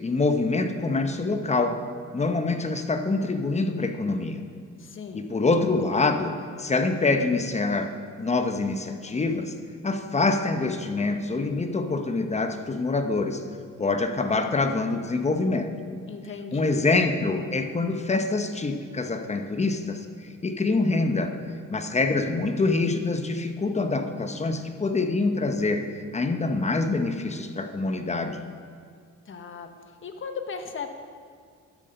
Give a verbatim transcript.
em movimento o comércio local. Normalmente ela está contribuindo para a economia. E Sim. por outro lado, se ela impede iniciar novas iniciativas, afasta investimentos ou limita oportunidades para os moradores, pode acabar travando o desenvolvimento. Um Entendi. exemplo é quando festas típicas atraem turistas e criam renda, mas regras muito rígidas dificultam adaptações que poderiam trazer ainda mais benefícios para a comunidade. Tá. E quando percebe